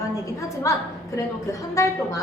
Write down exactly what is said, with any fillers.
아니긴 하지만 그래도 그 한 달 동안